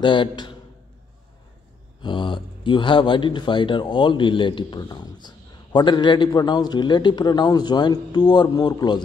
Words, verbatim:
that uh, you have identified are all relative pronouns. What are relative pronouns? Relative pronouns join two or more clauses.